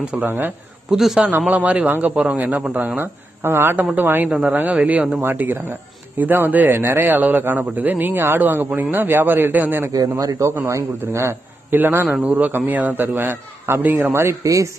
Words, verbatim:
சொல்றாங்க. புதுசா நம்மள மாதிரி வாங்க போறவங்க என்ன பண்றாங்கன்னா அவங்க ஆட்டை மட்டும் வாங்கிட்டு வந்துடுறாங்க, வெளியே வந்து மாட்டிக்கிறாங்க. இதுதான் வந்து நிறைய அளவுல காணப்பட்டது. நீங்க ஆடு வாங்க போனீங்கன்னா வியாபாரிகள்ட்டே வந்து எனக்கு இந்த மாதிரி டோக்கன் வாங்கி கொடுத்துருங்க, இல்லைன்னா நான் நூறு ரூபா கம்மியா தான் தருவேன் அப்படிங்கிற மாதிரி பேசி